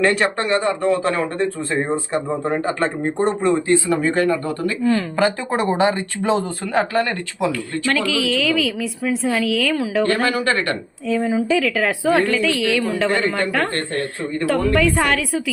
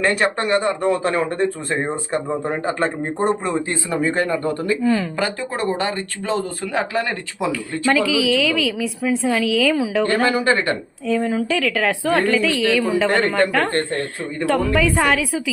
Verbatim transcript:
నేను చెప్తాం కదా అర్థం అవుతానే ఉంటుంది, చూసే వ్యూవర్స్ కి అర్థం అవుతుంది. అట్లా మీకు కూడా ఇప్పుడు తీస్తున్న మీకైనా అర్థం అవుతుంది. ప్రతి ఒక్కటి కూడా రిచ్ బ్లౌజ్ వస్తుంది, అట్లానే రిచ్ పళ్ళు. మనకి ఏవి మిస్ ప్రింట్స్ కానీ ఏమి ఉండవు, ఏమైనా ఉంటే రిటర్న్ ఏమైనా ఉంటే రిటర్న్. సో అట్లయితే ఏమి ఉండవు అనమాట. తొంభై సారీస్